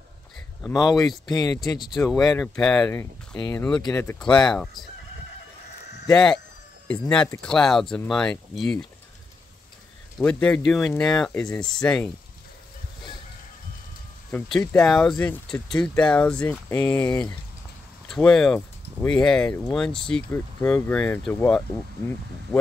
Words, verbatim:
I'm always paying attention to the weather pattern and looking at the clouds. That is not the clouds of my youth. What they're doing now is insane. From two thousand to two thousand twelve, we had one secret program to what